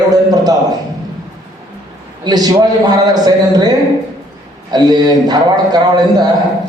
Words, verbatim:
ಬರ್ತಾವ ಅಲ್ಲಿ ಶಿವಾಜಿ ಮಹಾರಾಜರ ಸೈನ್ಯ ಅಂದ್ರೆ ಅಲ್ಲಿ ಧಾರವಾಡ ಕರಾವಳಿಯಿಂದ